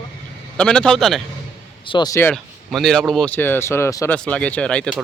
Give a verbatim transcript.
તમે નથી આવતા ને? સો શેડ મંદિર આપણું બહુ છે સરસ સરસ લાગે છે. રાતે